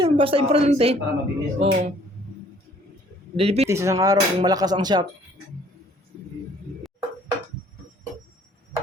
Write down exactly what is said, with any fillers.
Basta importante. Oo. Didipiti sa isang araw kung malakas ang shock.